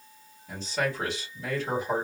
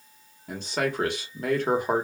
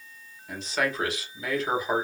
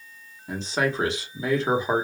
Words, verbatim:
and Cyprus made her heart